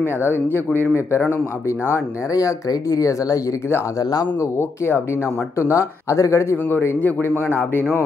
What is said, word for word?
அதாவது இந்திய குடியுரிமை பெறணும் அப்படின்னா நிறையா கிரைட்டீரியாஸ் எல்லாம் இருக்குது. அதெல்லாம் அவங்க ஓகே அப்படின்னா மட்டும்தான் அதற்கடுத்து இவங்க ஒரு இந்திய குடிமகன் அப்படின்னும்